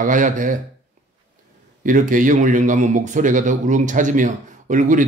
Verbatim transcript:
나가야 돼. 이렇게 영을 영감은 목소리가 더 우렁차지며 얼굴이